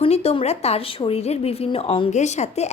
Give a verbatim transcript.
তখনই তোমরা তার শরীরের বিভিন্ন অঙ্গের সাথে